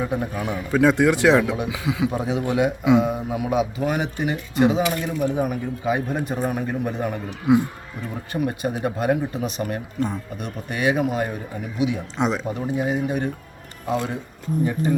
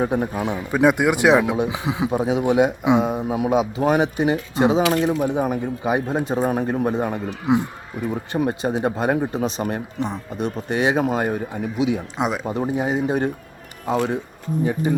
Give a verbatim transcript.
തന്നെ കാണുകയാണ്. പിന്നെ തീർച്ചയായിട്ടും പറഞ്ഞതുപോലെ നമ്മൾ അധ്വാനത്തിന് ചെറുതാണെങ്കിലും വലുതാണെങ്കിലും കായ്ഫലം ചെറുതാണെങ്കിലും വലുതാണെങ്കിലും ഒരു വൃക്ഷം വെച്ച് അതിൻ്റെ ഫലം കിട്ടുന്ന സമയം അത് പ്രത്യേകമായ ഒരു അനുഭൂതിയാണ്. അപ്പോൾ അതുകൊണ്ട് ഞാൻ ഇതിൻ്റെ ഒരു ആ ഒരു ഞെട്ടിൽ